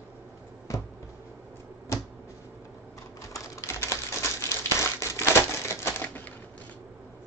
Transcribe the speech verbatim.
(no speech)